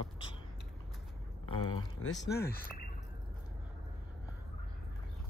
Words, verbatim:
Uh, that's nice.